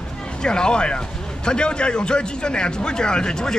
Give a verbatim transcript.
这老外啦，他了解用出来几种两，怎么讲的？怎么讲？